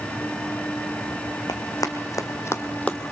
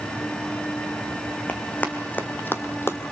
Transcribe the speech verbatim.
(no speech)